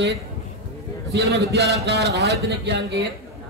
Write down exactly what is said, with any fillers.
සියලුම විද්‍යාලංකාර ආයතනිකයන්ගේ